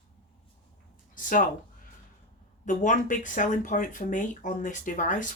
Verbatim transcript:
So the one big selling point for me on this device